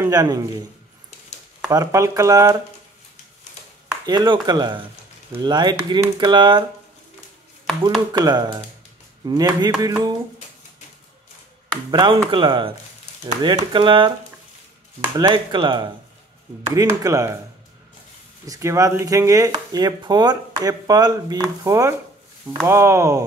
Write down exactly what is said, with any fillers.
जानेंगे। Purple colour, yellow colour, light green colour, blue colour, navy blue, brown colour, red colour, black colour, green colour. इसके बाद लिखेंगे A for Apple, B for ball.